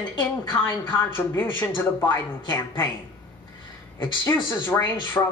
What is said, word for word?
an in-kind contribution to the Biden campaign. Excuses range from